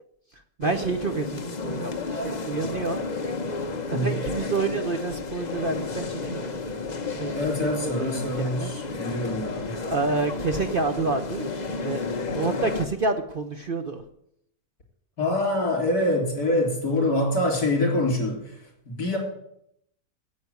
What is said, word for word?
Ben şeyi çok üzüldüm. Uyanıyor. Zaten ikimiz de oynuyoruz. O yüzden spoiler vermekten çekiyor. Evet, evet, sonra sonra. Kese kağıdı vardı. O hatta kese kağıdı konuşuyordu. Aa evet, evet doğru. Hatta şeyde konuşuyordu. Bir